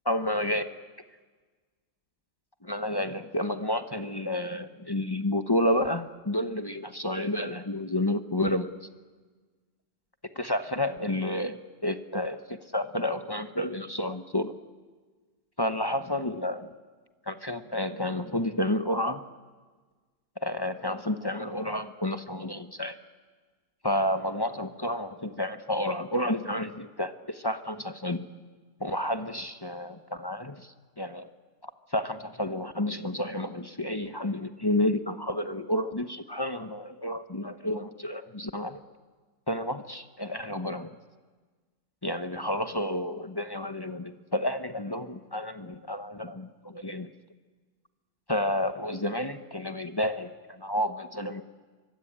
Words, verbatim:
أول ما أنا جاي ما أنا جاي لك مجموعة ال- البطولة بقى، دول اللي بينافسوا عليه بقى الأهلي والزمالك وبيراميدز. التسع فرق اللي الت- في تسع فرق أو ثمان فرق بينافسوا على البطولة. فاللي حصل كان في آه، كان المفروض يتعمل قرعة. آه، كان المفروض يتعمل قرعة وكنا في رمضان ساعتها. فمجموعة البطولة المفروض يتعمل فيها قرعة. القرعة دي اتعملت إمتى؟ الساعة خمسة الفجر. ومحدش آه، كان عارف يعني. الساعة خمسة الفجر محدش كان صاحي، ما كانش في أي حد من أي نادي كان حاضر القرعة دي. سبحان الله، القرعة طلعت هو ماتش الأهلي والزمالك. تاني ماتش الأهلي وبيراميدز. يعني بيخلصوا الدنيا بدري بدري. فالأهلي قال لهم أنا أنا عايز ألعب بطولة جامد. ف... والزمالك اللي بيتضايق إن هو بيتظلم